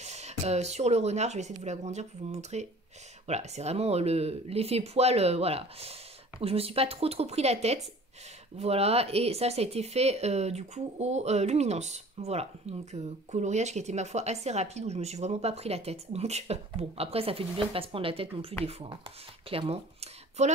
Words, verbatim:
Euh, sur le renard, je vais essayer de vous l'agrandir pour vous montrer. Voilà, c'est vraiment le l'effet poil, euh, voilà. Où je me suis pas trop trop pris la tête. Voilà, et ça, ça a été fait euh, du coup au euh, luminance. Voilà, donc euh, coloriage qui a été ma foi assez rapide, où je me suis vraiment pas pris la tête. Donc euh, bon, après ça fait du bien de pas se prendre la tête non plus des fois, hein, clairement. Voilà.